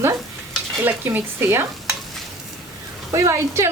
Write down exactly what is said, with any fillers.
ഇളക്കി മിക്സ് ചെയ്യാം. അപ്പോൾ ഈ വൈറ്റ്